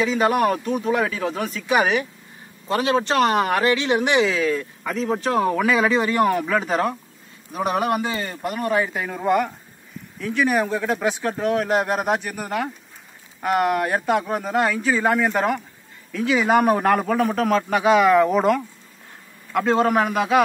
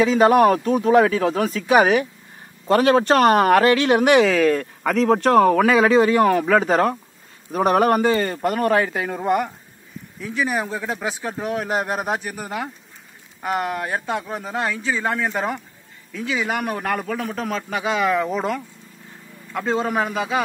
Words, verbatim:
செடி இருந்தாலும் தூள் தூளாக வெட்டிட்டு வச்சோம், சிக்காது. குறைஞ்சபட்சம் அரை அடியிலேருந்து அதிகபட்சம் ஒன்றேகால் அடி வரையும் பிளட் தரும். இதோட விலை வந்து பதினோராயிரத்தி ஐநூறுரூவா. இன்ஜின் உங்கள்கிட்ட ப்ரெஷ் கட்டரோ இல்லை வேறு ஏதாச்சும் இருந்ததுன்னா எர்த்தாக்கோ இருந்ததுன்னா இன்ஜின் இல்லாமையும் தரும். இன்ஜின் இல்லாமல் ஒரு நாலு போல்ட்டை மட்டும் மாட்டினாக்கா ஓடும். அப்படி ஓரமாக இருந்தாக்கா